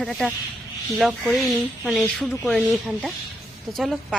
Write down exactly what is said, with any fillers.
একটা ব্লগ করেই নিই, মানে শুরু করে নিই এখানটা। তো চলো